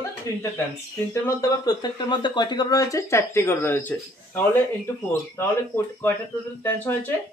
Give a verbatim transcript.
তিনটে টার্মস, তিনটের মধ্যে আবার প্রত্যেকটার মধ্যে কয়টি করে রয়েছে? চারটি করে রয়েছে, তাহলে ইন্টু ফোর, তাহলে কয়টা টোটাল টেন্স হয়েছে?